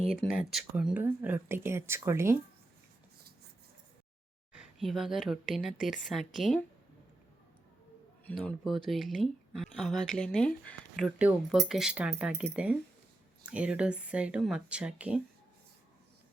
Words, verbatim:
ನೀರನ್ನ ಹಚ್ಕೊಂಡು ರೊಟ್ಟಿಗೆ ಹಚ್ಕೊಳ್ಳಿ. ಇವಾಗ ರೊಟ್ಟಿನ ತಿರ್ಸಾಕಿ ನೋಡ್ಬೋದು ಇಲ್ಲಿ. ಆವಾಗಲೇ ರೊಟ್ಟಿ ಉಬ್ಬೋಕ್ಕೆ ಸ್ಟಾರ್ಟ್ ಆಗಿದೆ. ಎರಡು ಸೈಡು ಮಗ್ಚಾಕಿ